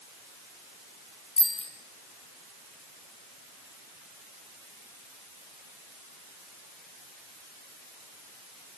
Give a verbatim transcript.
(no speech)